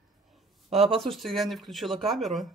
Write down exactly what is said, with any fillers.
А, послушайте, я не включила камеру.